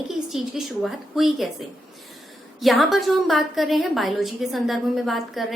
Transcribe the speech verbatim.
कि इस चीज की शुरुआत हुई कैसे। यहाँ पर जो हम बात कर रहे हैं बायोलॉजी के संदर्भ में बात कर रहे हैं।